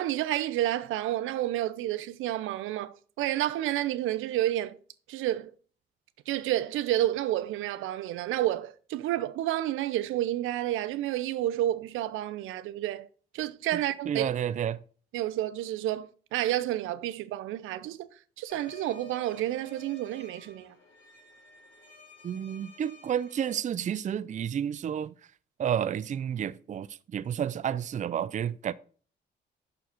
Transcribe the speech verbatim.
你就还一直来烦我，那我没有自己的事情要忙了吗？我感觉到后面，那你可能就是有一点，就是就觉就觉得，那我凭什么要帮你呢？那我就不是不帮你，那也是我应该的呀，就没有义务说我必须要帮你呀，对不对？就站在对呀，对呀，对呀。没有说就是说啊，要求你要必须帮他，就是就算就算我不帮了，我直接跟他说清楚，那也没什么呀。嗯，就关键是其实已经说，呃，已经也我也不算是暗示了吧？我觉得感